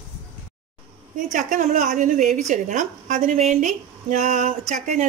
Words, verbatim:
ഈ ചക്ക നമ്മൾ ആദ്യം ഒന്ന് വേവിച്ചെടുക്കണം. അതിന് വേണ്ടി ചക്ക ഞാൻ